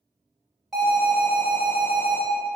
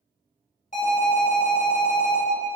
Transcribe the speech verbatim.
(no speech)